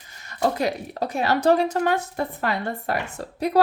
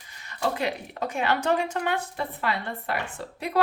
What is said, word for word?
Okay, okay, I'm talking too much. That's fine. Let's start. So pick one.